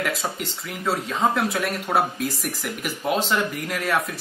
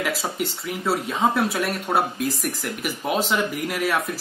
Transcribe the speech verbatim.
desktop की screen पे और यहाँ पे हम चलेंगे थोड़ा बेसिक से, बिकॉज बहुत सारे बिगिनर या फिर